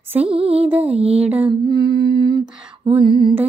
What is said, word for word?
செய்த இடம் உந்த